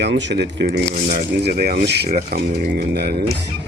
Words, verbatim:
Yanlış adetli ürün gönderdiniz ya da yanlış rakamlı ürün gönderdiniz.